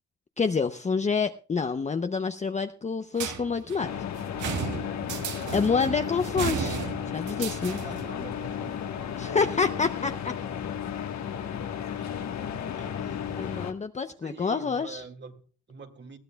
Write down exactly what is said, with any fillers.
Quer dizer, o fungo é. Não, a moamba dá mais trabalho que o fungo com molho de tomate. A moamba é com fungo. Sabes disso, não é? A moamba podes comer com arroz. Numa, numa comida.